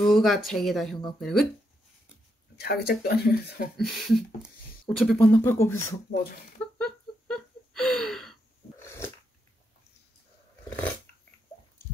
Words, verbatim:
누가 책에다 형광펜을 자기 책도 아니면서 어차피 반납할 거면서. 맞아.